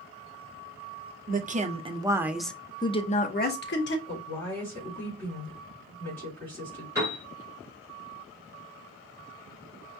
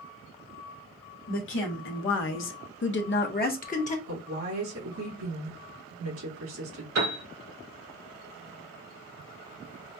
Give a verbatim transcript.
McKim and Wise, who did not rest content. But why is it weeping? Mitchell persisted.